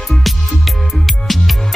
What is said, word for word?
(no speech)